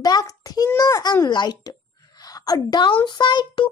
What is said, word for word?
back thinner and lighter. A downside to